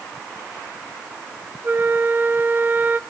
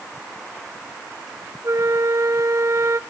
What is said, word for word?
(no speech)